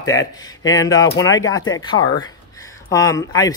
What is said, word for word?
that. And uh, when I got that car, um, I